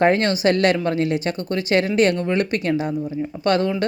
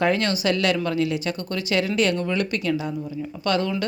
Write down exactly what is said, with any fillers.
കഴിഞ്ഞ ദിവസം എല്ലാവരും പറഞ്ഞില്ലേ ചക്കക്കുരു ചിരണ്ടി അങ്ങ് വെളുപ്പിക്കണ്ടെന്ന് പറഞ്ഞു. അപ്പോൾ അതുകൊണ്ട്